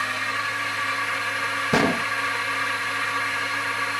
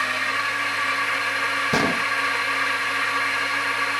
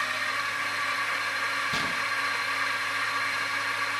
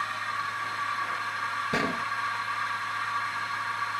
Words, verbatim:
(no speech)